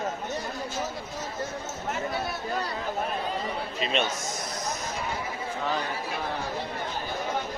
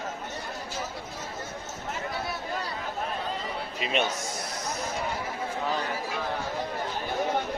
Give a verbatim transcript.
Females.